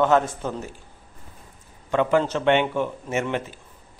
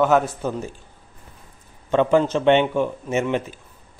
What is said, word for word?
వ్యవహరిస్తుంది. ప్రపంచ బ్యాంకు నిర్మితి